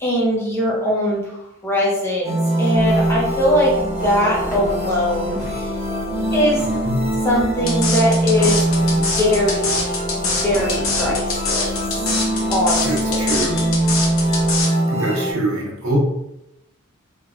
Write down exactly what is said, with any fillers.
and your own presence. And I feel like that alone is something that is very, very priceless. Honestly. That's true. That's true. And oh,